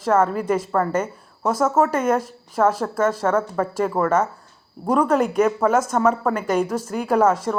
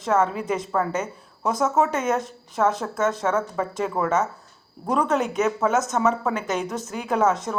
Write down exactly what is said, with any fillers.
ಆರ್.ವಿ. ದೇಶಪಾಂಡೆ, ಹೊಸಕೋಟೆಯ ಶಾಸಕ ಶರತ್ ಬಚ್ಚೇಗೌಡ ಗುರುಗಳಿಗೆ ಫಲ ಸಮರ್ಪಣೆಗೈದು ಶ್ರೀಗಳ ಆಶೀರ್ವಾದ